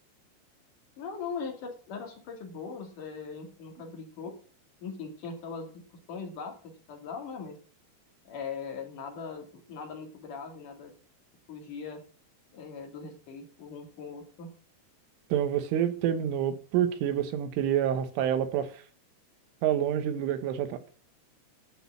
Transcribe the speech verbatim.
Não, não, a gente era super de boas, é, a gente nunca brigou. Enfim, tinha aquelas discussões básicas de casal, né? Mas é, nada, nada muito grave, nada que fugia, é, do respeito um com o outro. Então você terminou porque você não queria arrastar ela pra ficar longe do lugar que ela já tá.